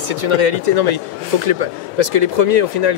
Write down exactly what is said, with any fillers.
C'est une réalité. Non mais il faut que les... Parce que les premiers, au final,